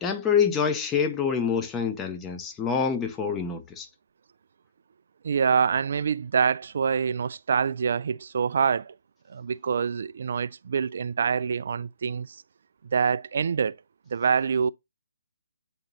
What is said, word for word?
Temporary joy shaped our emotional intelligence long before we noticed. Yeah, and maybe that's why nostalgia hits so hard, uh, because you know it's built entirely on things that ended. The value